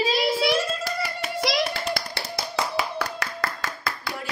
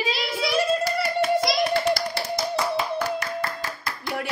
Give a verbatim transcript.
Yaudah